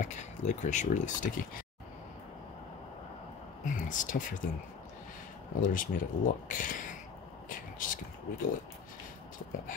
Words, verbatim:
licorice, really sticky. Mm, it's tougher than others made it look. Okay, I'm just gonna wiggle it a little bit.